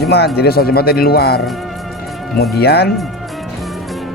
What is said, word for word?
Jumat, jadi sholat Jumatnya di luar. Kemudian